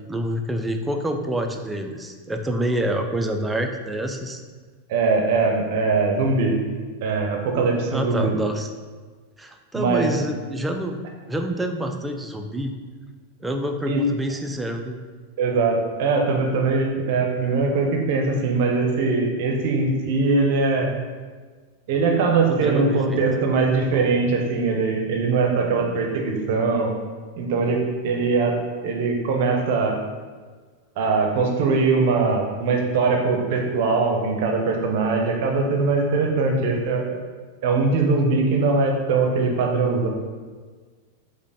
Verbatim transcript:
Não nunca vi. Qual que é o plot deles? É também é uma coisa dark dessas? É, é, é zumbi. É, apocalipse Ah, tá, zumbi. nossa. Tá, mas Mas já não, já não teve bastante zumbi? É uma pergunta bem isso. sincera, né? Exato. É, também, também é a primeira coisa que penso assim, mas esse, esse em si, ele é, ele acaba Não tem sendo um muito efeito. contexto mais diferente, assim, ele, ele não é só aquela perseguição, então ele, ele, a- ele começa a construir uma, uma história pro pessoal em cada personagem, acaba sendo mais interessante. Esse é, é um de zumbi que não é tão aquele padrãozão.